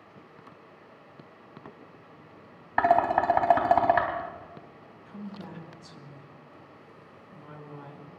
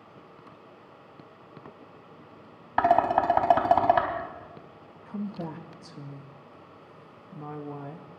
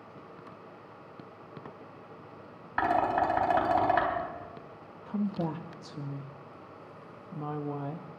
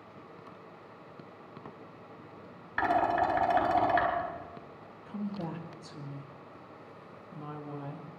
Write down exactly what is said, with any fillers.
come back to my way.